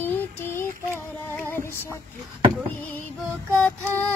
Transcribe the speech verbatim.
T करार साथे कइबो कथा।